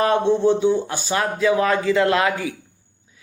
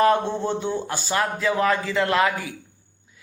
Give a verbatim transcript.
ಆಗುವುದು ಅಸಾಧ್ಯವಾಗಿರಲಾಗಿ